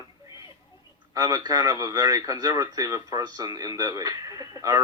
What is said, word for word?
I'm a kind of a very conservative person in that way.